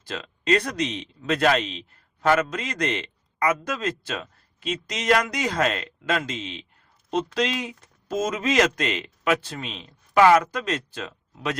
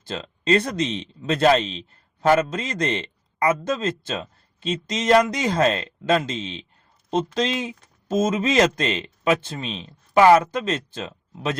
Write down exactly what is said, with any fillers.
ਇਸ ਦੀ ਬਿਜਾਈ ਫਰਵਰੀ ਦੇ ਅੱਧ ਵਿੱਚ ਕੀਤੀ ਜਾਂਦੀ ਹੈ। ਡੰਡੀ ਉੱਤਰੀ, ਪੂਰਬੀ ਅਤੇ ਪੱਛਮੀ ਭਾਰਤ ਵਿੱਚ